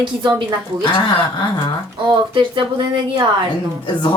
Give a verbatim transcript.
Taki zombie na kuliczkę. Aha, aha. O, ktoś chce bude negiarno.